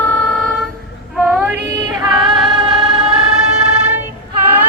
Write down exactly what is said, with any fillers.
মরি